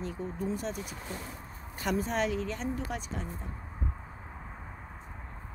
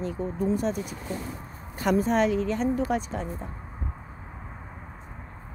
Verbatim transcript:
아니고 농사도 짓고 감사할 일이 한두 가지가 아니다.